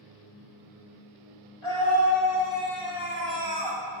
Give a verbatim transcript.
(no speech)